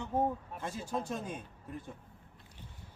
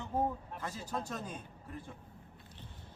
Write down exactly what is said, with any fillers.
하고 다시 천천히. 그렇죠.